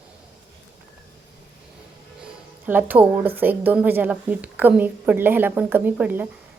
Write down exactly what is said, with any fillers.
ह्याला थोडंसं एक दोन भज्याला पीठ कमी पडलं, ह्याला पण कमी पडलं.